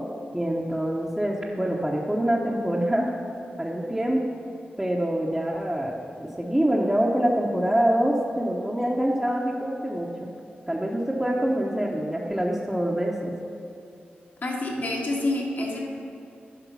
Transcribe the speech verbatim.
Y entonces, bueno, paré por una temporada, paré un tiempo, pero ya seguí, bueno, ya voy por la temporada dos, pero no me ha enganchado así como que mucho. Tal vez usted pueda convencerme, ya que la he visto dos veces. Ay, sí, de hecho sí, ese